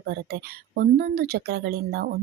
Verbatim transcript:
ಬರುತ್ತೆ. ಒಂದೊಂದು ಚಕ್ರಗಳಿಂದ